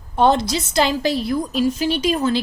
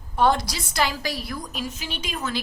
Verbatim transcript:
और जिस टाइम पे u इन्फिनिटी होने